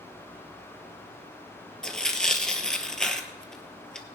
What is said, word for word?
(no speech)